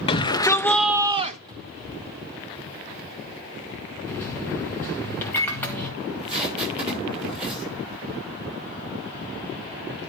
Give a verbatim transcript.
Come on!